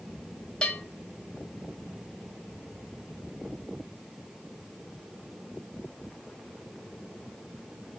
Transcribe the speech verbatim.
(no speech)